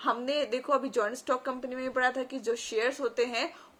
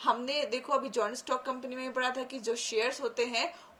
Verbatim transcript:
हमने देखो अभी जॉइंट स्टॉक कंपनी में पढ़ा था कि जो शेयर्स होते हैं